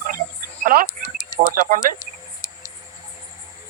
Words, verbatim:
Hello చెప్పండి.